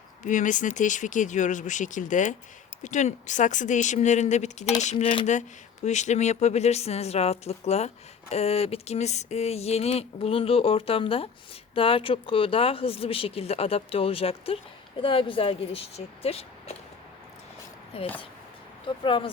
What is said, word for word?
büyümesini teşvik ediyoruz bu şekilde. Bütün saksı değişimlerinde, bitki değişimlerinde bu işlemi yapabilirsiniz rahatlıkla. Ee, bitkimiz e, yeni bulunduğu ortamda daha çok, daha hızlı bir şekilde adapte olacaktır ve daha güzel gelişecektir. Evet, toprağımız